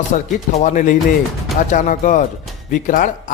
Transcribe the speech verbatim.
circuit થવાને લઈને અચાનક જ વિકરાળ